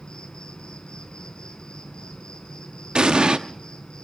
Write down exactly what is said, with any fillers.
(no speech)